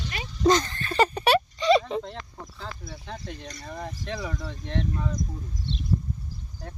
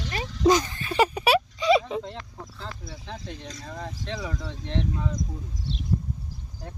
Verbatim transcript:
સેલો dose એમાં હવે પૂરું